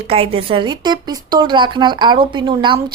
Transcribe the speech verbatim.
કાયદેસર રીતે પિસ્તોલ રાખનાર આરોપીનું નામ